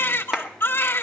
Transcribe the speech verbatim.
(no speech)